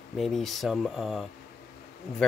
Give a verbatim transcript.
maybe some uh,